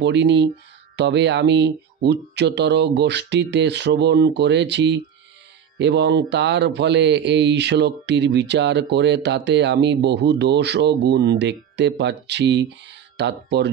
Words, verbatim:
পড়িনি, তবে আমি উচ্চতর গোষ্ঠীতে শ্রবণ করেছি এবং তার ফলে এই শ্লোকটির বিচার করে তাতে আমি বহু দোষ ও গুণ দেখতে পাচ্ছি। তাৎপর্য